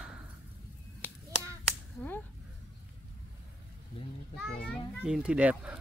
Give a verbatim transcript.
Nhìn thì đẹp.